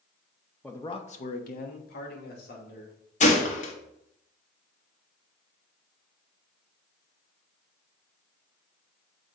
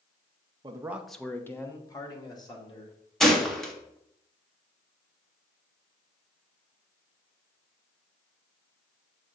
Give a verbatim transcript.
Well, the rocks were again parting asunder.